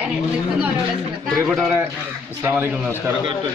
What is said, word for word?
പ്രിയപ്പെട്ടവരെ, അസ്സലാമു അലൈക്കും, നമസ്കാരം.